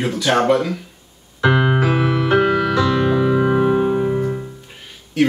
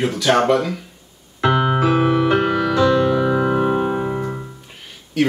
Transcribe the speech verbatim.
You hit the tab button.